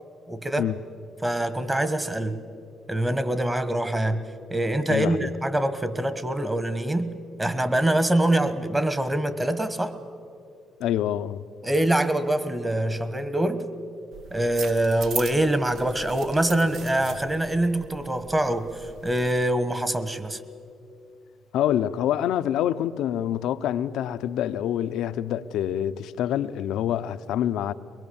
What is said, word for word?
وكده. مم. فكنت عايز اسال، بما انك بادئ معايا جراحه يعني، إيه انت ايه اللي ايوه. عجبك في الثلاث شهور الاولانيين؟ احنا بقالنا مثلا نقول يعني بقالنا شهرين من الثلاثه، صح؟ ايوه. آه. ايه اللي عجبك بقى في الشهرين دول؟ آه وايه اللي ما عجبكش، او مثلا آه خلينا ايه اللي انت كنت متوقعه آه وما حصلش مثلا؟ هقول لك، هو انا في الاول كنت متوقع ان انت هتبدا الاول ايه، هتبدا ت- تشتغل اللي هو هتتعامل مع